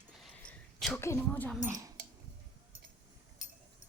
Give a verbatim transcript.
Çok elim hocam benim.